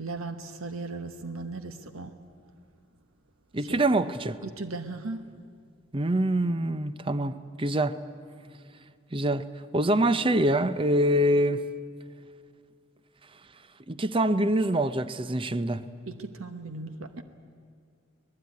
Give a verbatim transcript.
Levent Sarıyer arasında neresi o? İTÜ'de mi okuyacak? İTÜ'de, hı hı. Hmm, tamam, güzel. Güzel. O zaman şey ya, e, iki tam gününüz mü olacak sizin şimdi? İki tam günümüz var.